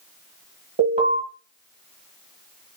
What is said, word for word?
(no speech)